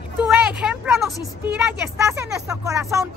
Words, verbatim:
Tu ejemplo nos inspira y estás en nuestro corazón.